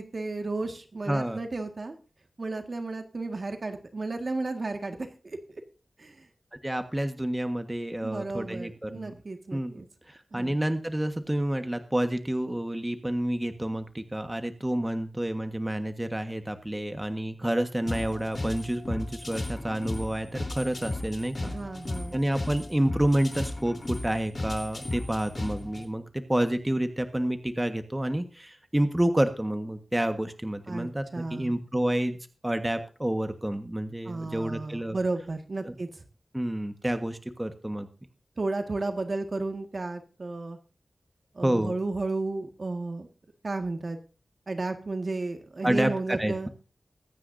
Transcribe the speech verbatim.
ते रोष मनात न हां. ठेवता मनातल्या मनात तुम्ही बाहेर काढता मनातल्या मनात बाहेर काढताय. म्हणजे आपल्याच दुनियामध्ये अ, थोडं हे बरोबर. करून नक्कीच, हं. नक्कीच. आणि हं. नंतर जसं तुम्ही म्हटलात पॉझिटिव्हली पण मी घेतो मग टीका. अरे, तो म्हणतोय म्हणजे मॅनेजर आहेत आपले आणि खरंच त्यांना एवढा पंचवीस पंचवीस वर्षाचा अनुभव आहे, तर खरंच असेल नाही का? हां, हां. आणि आपण इम्प्रूव्हमेंटचा स्कोप कुठे आहे का? ते पाहतो मग मी. मग ते पॉझिटिव्हरित्या पण मी टीका घेतो आणि इम्प्रूव्ह करतो मग मग त्या गोष्टीमध्ये. म्हणतात ना, की अच्छा. इम्प्रूव्हाइज, अडॅप्ट, ओव्हरकम म्हणजे जेवढं हां. केलं बरोबर. तर नक्कीच. हं, त्या गोष्टी करतो मग मी. थोडा-थोडा बदल करून त्यात अ, अ, हो. हळू-हळू अ, काय म्हणतात अडॅप्ट म्हणजे हे अडॅप्ट होऊन जातं करायचं.